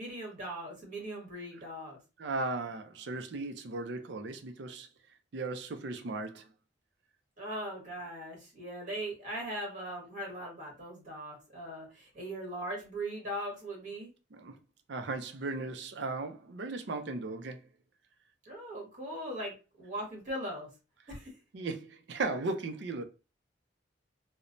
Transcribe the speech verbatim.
Medium dogs, medium breed dogs. Uh, seriously, it's border collies because they are super smart. Oh gosh, yeah, they. I have um, heard a lot about those dogs. Uh, and your large breed dogs would be. Um, uh, Heinz Berner's, uh, Berner's Mountain Dog. Oh, cool! Like walking pillows. Yeah, yeah, walking pillow.